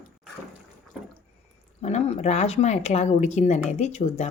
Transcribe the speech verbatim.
మనం రాజ్మా ఎట్లాగ ఉడికిందనేది చూద్దాం.